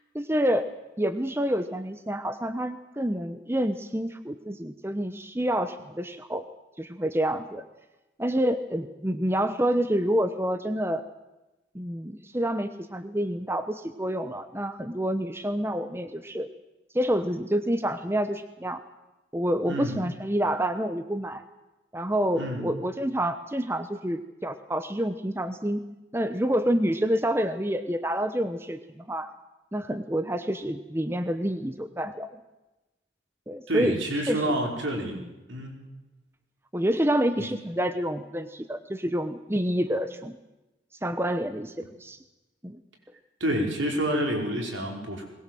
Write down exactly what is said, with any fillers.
就是也不是说有钱没钱，好像他更能认清楚自己究竟需要什么的时候，就是会这样子。但是，嗯，你你要说就是如果说真的，嗯，社交媒体上这些引导不起作用了，那很多女生，那我们也就是接受自己，就自己长什么样就什么样。我我不喜欢穿衣打扮，那我就不买。然后我我正常正常就是表保持这种平常心。那如果说女生的消费能力也也达到这种水平的话，那很多它确实里面的利益就断掉了。对，所对，其实说以确实到这里，嗯，我觉得社交媒体是存在这种问题的，就是这种利益的这种相关联的一些东西。嗯对，其实说到这里，我就想补充。